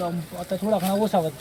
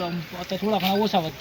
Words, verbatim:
અત્યારે થોડા ઘણા ઓછા વધતા